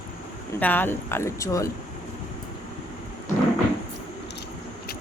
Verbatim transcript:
ডাল, আলুর ঝোল।